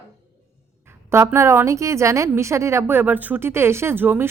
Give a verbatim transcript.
তো আপনারা অনেকেই জানেন মিশারির আব্বু এবার ছুটিতে এসে জমি